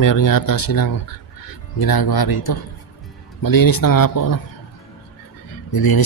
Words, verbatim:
Meron yata silang ginagawa rito. Malinis na nga po, ano? Nilinis